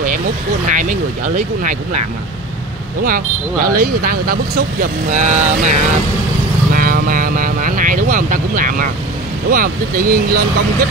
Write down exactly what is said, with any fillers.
Em út của anh Hai, mấy người trợ lý của anh Hai cũng làm mà, đúng không? Đúng trợ rồi. lý người ta người ta bức xúc giùm mà mà mà mà mà anh Hai, đúng không? Người ta cũng làm mà, đúng không? Tự nhiên lên công kích